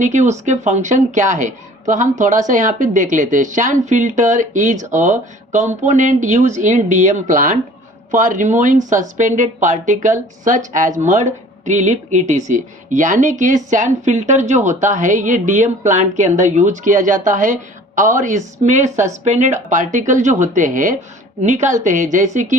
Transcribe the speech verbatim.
कि उसके फंक्शन क्या है, तो हम थोड़ा सा यहाँ पे देख लेते हैं। Sand filter is a component use in DM plant for removing suspended particle such as mud, tree lip, etc. यानी कि सैंड फिल्टर जो होता है ये डीएम प्लांट के अंदर यूज किया जाता है और इसमें सस्पेंडेड पार्टिकल जो होते हैं निकालते हैं, जैसे कि